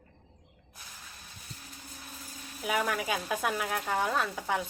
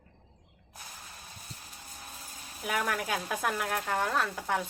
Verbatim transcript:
ఇలా మనకి ఎంత సన్నగా కావాలో అంత పలస